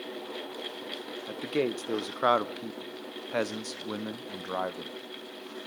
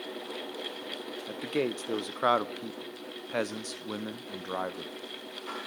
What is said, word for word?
At the gates there was a crowd of people, peasants, women, and drivers.